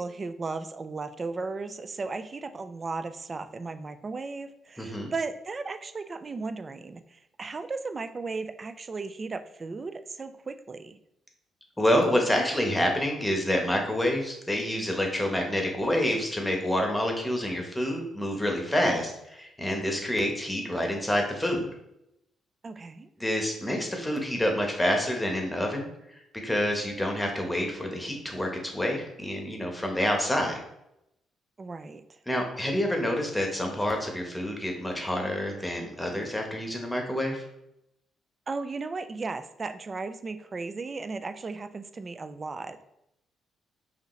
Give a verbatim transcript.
who loves leftovers, so I heat up a lot of stuff in my microwave. Hmm. But that actually got me wondering, how does a microwave actually heat up food so quickly? Well, what's actually happening is that microwaves, they use electromagnetic waves to make water molecules in your food move really fast, and this creates heat right inside the food. Okay. This makes the food heat up much faster than in an oven because you don't have to wait for the heat to work its way in, you know, from the outside. Right. Now, have you ever noticed that some parts of your food get much hotter than others after using the microwave? Oh, you know what? Yes, that drives me crazy, and it actually happens to me a lot.